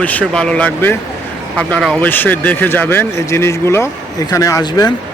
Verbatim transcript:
অবশ্যই ভালো লাগবে, আপনারা অবশ্যই দেখে যাবেন এই জিনিসগুলো, এখানে আসবেন।